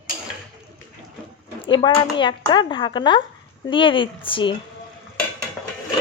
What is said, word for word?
এবার আমি একটা ঢাকনা দিয়ে দিচ্ছি।